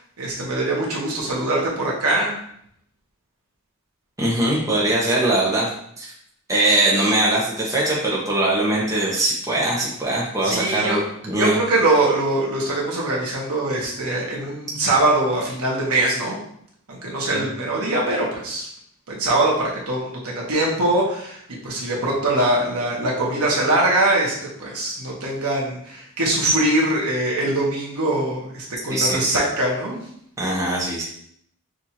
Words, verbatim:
Este, me daría mucho gusto saludarte por acá. Ujú, podría ser, la verdad. Eh, no me hablaste de fecha, pero probablemente si pueda, si pueda, puedo Sí, sacar yo, yo creo una. que lo, lo, lo estaremos organizando este, en un sábado a final de mes, ¿no? Aunque no sea el mero día, pero pues el sábado para que todo el mundo tenga tiempo y pues si de pronto la, la, la comida se alarga, este, pues no tengan que sufrir eh, el domingo este, con Sí, la sí, sí. resaca, ¿no? Ajá, sí, sí.